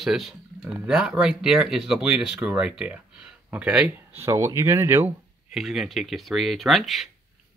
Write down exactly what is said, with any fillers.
That right there is the bleeder screw right there. Okay, so what you're going to do is you're going to take your three eighths wrench,